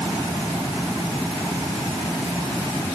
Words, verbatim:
(no speech)